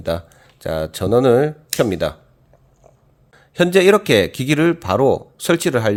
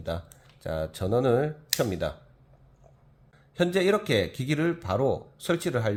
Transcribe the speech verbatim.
자, 전원을 켭니다. 현재 이렇게 기기를 바로 설치를 하려고